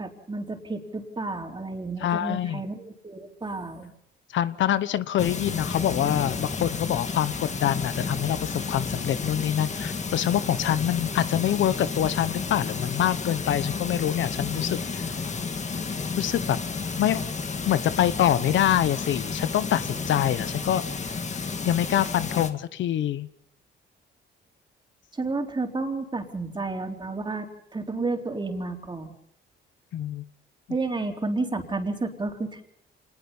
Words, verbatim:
แบบมันจะผิดหรือเปล่าอะไรอย่างเงี้ใชย จะมีใคร่ ไม่โอเคหรือเปล่า? ฉัน ทั้ง ๆ ที่ฉันเคยได้ยินนะ เขาบอกว่า บางคนเขาบอกว่า ความกดดันน่ะจะทำให้เราประสบความสำเร็จนู่นนี่นั่น แต่ฉันว่าของฉันมันอาจจะไม่เวิร์กกับตัวฉันหรือเปล่า หรือมันมากเกินไป ฉันก็ไม่รู้เนี่ย ฉันรู้สึก รู้สึกแบบไม่ เหมือนจะไปต่อไม่ได้อะสิ ฉันต้องตัดสินใจอะ ฉันก็ยังไม่กล้าฟันธงสักที ฉันว่าเธอต้องตัดสินใจแล้วนะว่า เธอต้องเลือกตัวเองมาก่อน อืม เพราะยังไงคนที่สำคัญที่สุดก็คือ เธอ